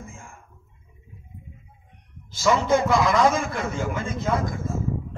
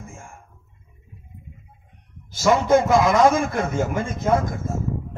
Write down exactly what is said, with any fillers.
दिया, संतों का अनादर कर दिया। मैंने क्या करता?